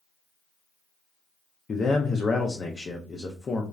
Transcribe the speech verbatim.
To them, his rattlesnake ship is a form